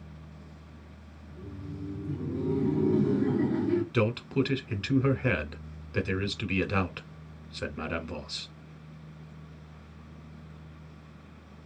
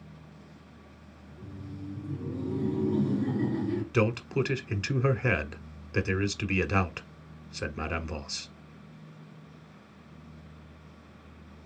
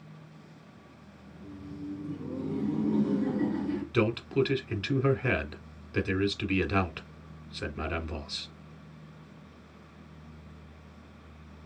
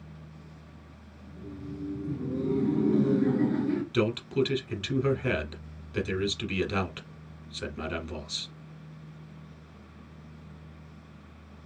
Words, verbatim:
"Don't put it into her head that there is to be a doubt," said Madame Voss.